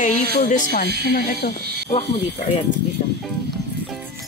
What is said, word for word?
Okay, you pull this one. Come on, ito. Huwag mo dito. Ayan, dito.